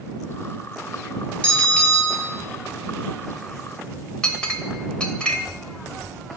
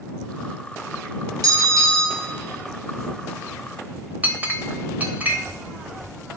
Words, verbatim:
(no speech)